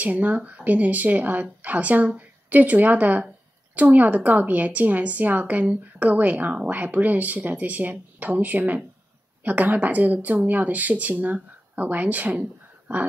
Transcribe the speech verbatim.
前呢变成是呃，好像最主要的重要的告别竟然是要跟各位啊我还不认识的这些同学们要赶快把这个重要的事情呢呃完成啊、呃，